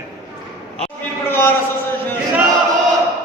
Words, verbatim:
वीर परिवार एसोसिएशन